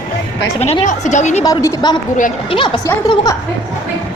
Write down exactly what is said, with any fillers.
Sebenarnya sejauh ini baru dikit banget guru yang ini apa sih? Ayo kita buka.